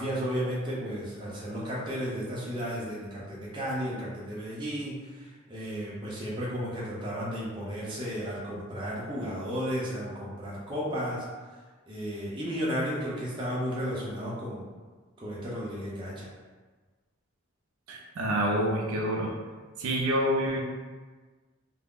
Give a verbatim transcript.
Obviamente, pues al ser los carteles de estas ciudades, el cartel de Cali, el cartel de Medellín, eh, pues siempre como que trataban de imponerse al comprar jugadores, al comprar copas, eh, y Millonarios creo que estaba muy relacionado con, con este Rodríguez Cacha. Ah, uy, qué duro. Sí, yo,